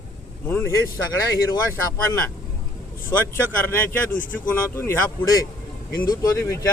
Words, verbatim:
म्हणून हे सगळ्या हिरवा शापांना स्वच्छ करण्याच्या दृष्टिकोनातून ह्या पुढे हिंदुत्वादी विचार